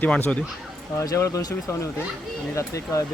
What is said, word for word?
ती माणसं होती? जेव्हा दोनशे वीस पाहुणे होते आणि रात्री एक